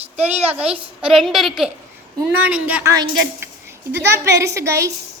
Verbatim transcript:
தெரியுதா கைஸ்? ரெண்டு இருக்குது. இன்னொன்று இங்கே ஆ இங்கே இருக்குது. இதுதான் பெருசு கைஸ்.